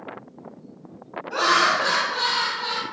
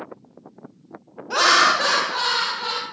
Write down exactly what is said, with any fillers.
(no speech)